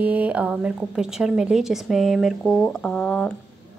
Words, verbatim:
ये आ, मेरे को पिक्चर मिली जिसमें मेरे को आ,